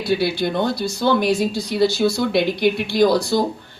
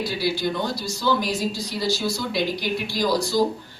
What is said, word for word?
it, you know, it was so amazing to see that she was so dedicatedly also